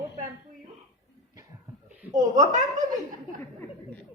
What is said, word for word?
Over pamper you? Over pamper me?